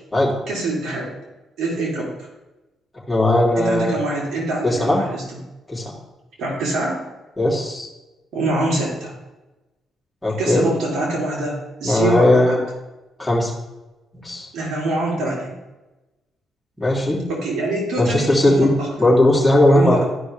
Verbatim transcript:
عادي. كاس الاتحاد الاف كاب احنا معانا انت عندك كام واحد؟ انت عندك كام واحد؟ تسعة. نعم تسعة؟ يس. ومعاهم ستة. اوكي. كاس الرابطة انت عندك كام واحدة؟ معايا خمسة. بس احنا معاهم ثمانية. ماشي. اوكي يعني مانشستر سيتي برضه بص دي حاجة مهمة.